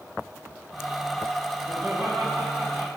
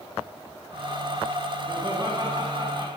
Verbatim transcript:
(no speech)